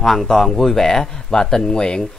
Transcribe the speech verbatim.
hoàn toàn vui vẻ và tình nguyện